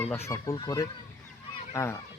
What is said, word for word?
আল্লাহ সফল করে। হ্যাঁ,